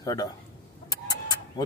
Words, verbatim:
ਸਾਡਾ